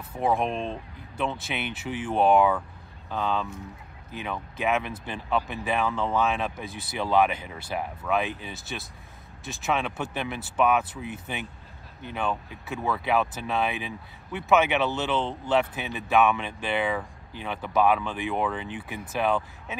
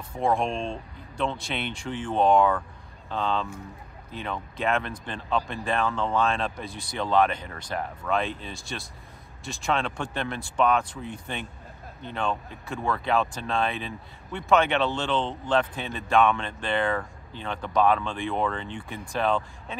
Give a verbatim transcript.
four hole, don't change who you are. Um, you know, Gavin's been up and down the lineup, as you see a lot of hitters have, right? And it's just, just trying to put them in spots where you think, you know, it could work out tonight. And we probably got a little left-handed dominant there, you know, at the bottom of the order, and you can tell. And